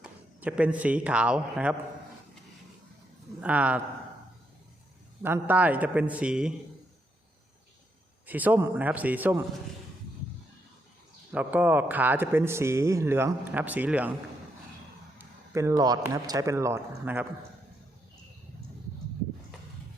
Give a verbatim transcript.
จะเป็นสีขาวนะครับด้านใต้จะเป็นสีสีส้มนะครับสีส้มแล้วก็ขาจะเป็นสีเหลืองนะครับสีเหลืองเป็นหลอดนะครับใช้เป็นหลอดนะครับ